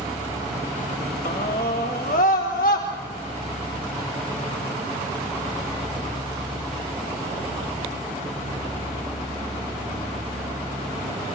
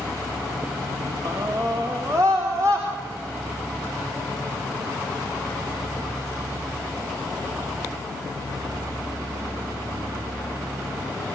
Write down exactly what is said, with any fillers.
(no speech)